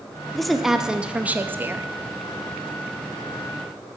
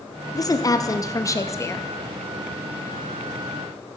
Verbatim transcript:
This is absent from Shakespeare.